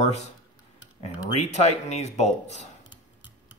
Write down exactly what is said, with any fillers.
and retighten these bolts.